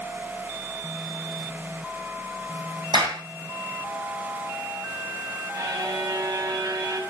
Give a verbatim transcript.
(no speech)